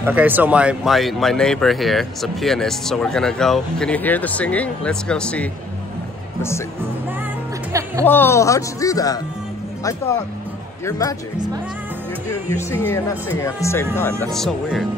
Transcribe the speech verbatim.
Okay, so my, my, my neighbor here is a pianist, so we're gonna go. Can you hear the singing? Let's go see the sing. Whoa, how'd you do that? I thought you're magic. It's magic. You're, doing, you're singing and not singing at the same time. That's so weird.